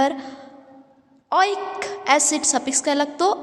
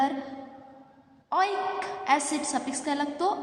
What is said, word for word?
ऑइक acid suffix काय लागतो